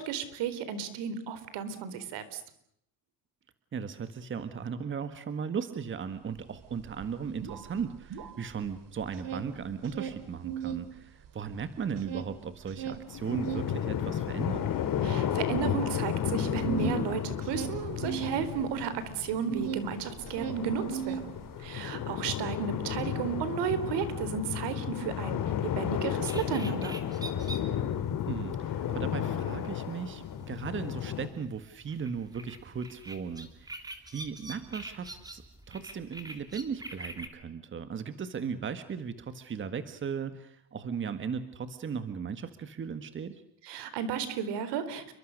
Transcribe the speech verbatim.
Gespräche entstehen oft ganz von sich selbst. Ja, das hört sich ja unter anderem ja auch schon mal lustig an und auch unter anderem interessant, wie schon so eine Bank einen Unterschied machen kann. Woran merkt man denn überhaupt, ob solche Aktionen wirklich etwas verändern? Veränderung zeigt sich, wenn mehr Leute grüßen, sich helfen oder Aktionen wie Gemeinschaftsgärten genutzt werden. Auch steigende Beteiligung und neue Projekte sind Zeichen für ein lebendigeres Miteinander. Hm. Aber dabei frage ich mich, gerade in so Städten, wo viele nur wirklich kurz wohnen, wie Nachbarschaft trotzdem irgendwie lebendig bleiben könnte. Also gibt es da irgendwie Beispiele, wie trotz vieler Wechsel auch irgendwie am Ende trotzdem noch ein Gemeinschaftsgefühl entsteht? Ein Beispiel wäre,